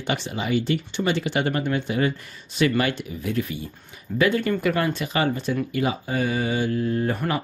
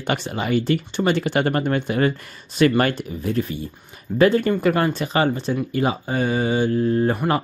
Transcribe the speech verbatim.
tax الاي دي ثم ديك تعتمد مثلا سبميت فيريفي. بعد يمكنك الانتقال مثلا الى هنا